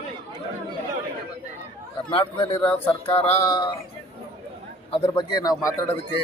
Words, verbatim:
ಕರ್ನಾಟಕದಲ್ಲಿರೋ ಸರ್ಕಾರ ಅದ್ರ ಬಗ್ಗೆ ನಾವು ಮಾತಾಡೋದಕ್ಕೆ